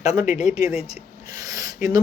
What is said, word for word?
പെട്ടെന്ന് ഡിലീറ്റ് ചെയ്ത് വെച്ച് ഇന്നും